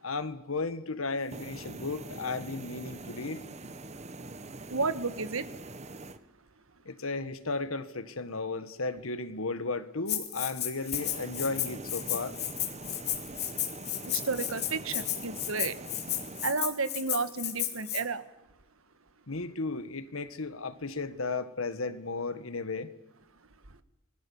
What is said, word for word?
I'm going to try and finish a book I've been meaning to read. What book is it? It's a historical fiction novel set during World War two. I'm really enjoying it so far. Historical fiction is great. I love getting lost in different era. Me too. It makes you appreciate the present more in a way.